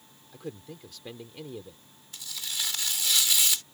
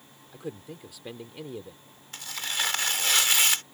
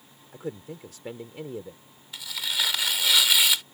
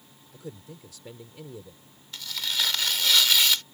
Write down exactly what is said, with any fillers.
I couldn't think of spending any of it.